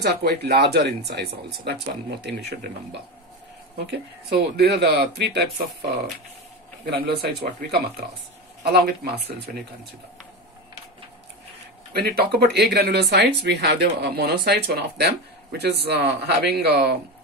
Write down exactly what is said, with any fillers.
are quite larger in size also. That's one more thing we should remember. Okay, so these are the three types of uh, granulocytes what we come across, along with mast cells when you consider. When you talk about agranulocytes, we have the uh, monocytes, one of them, which is uh, having uh,